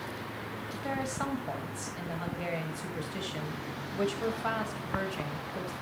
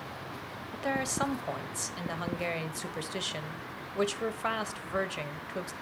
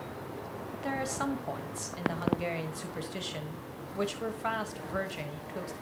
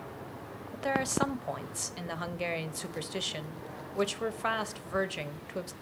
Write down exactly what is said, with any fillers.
But there are some points in the Hungarian superstition which were fast verging to